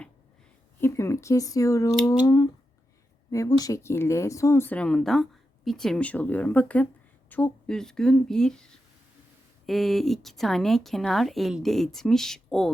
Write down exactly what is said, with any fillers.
ipimi kesiyorum ve bu şekilde son sıramı da bitirmiş oluyorum. Bakın çok düzgün bir e, iki tane kenar elde etmiş oldum.